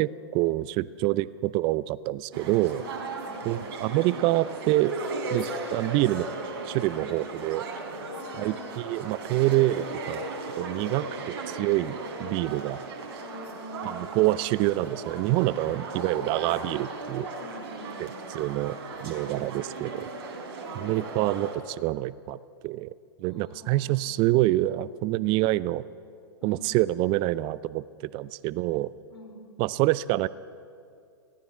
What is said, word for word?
結構出張で行くことが多かったんですけど、でアメリカって、でビールの種類も豊富で、アイピー、まあ、ペールエールとか、苦くて強いビールが、まあ向こうは主流なんですよね。日本だといわゆるラガービールっていう、で普通の銘柄ですけど、アメリカはもっと違うのがいっぱいあって、で、なんか最初すごい、あ、こんな苦いの、こんな強いの飲めないなと思ってたんですけど、まあそれしかない